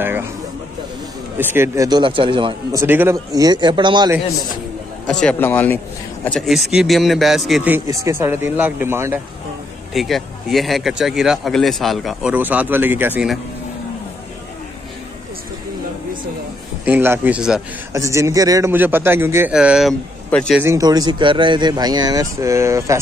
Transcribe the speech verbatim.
इसके दो लाख चालीस हज़ार सदीक ये अपना माल है। अच्छा अपना माल नहीं। अच्छा इसकी भी हमने बहस की थी, इसके साढ़े तीन लाख डिमांड है। ठीक है ये है कच्चा कीरा अगले साल का। और वो साथ वाले की क्या सीन है? तीन लाख बीस हज़ार। अच्छा जिनके रेट मुझे पता है क्योंकि परचेजिंग थोड़ी सी कर रहे थे भाई एम एस